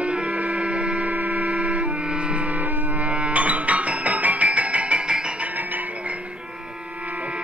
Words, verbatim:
(no speech)